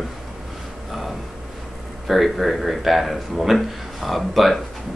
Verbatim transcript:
Um, very, very, very bad at the moment, uh, but